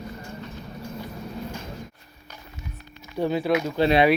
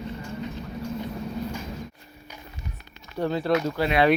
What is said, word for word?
તો મિત્રો દુકાને આવી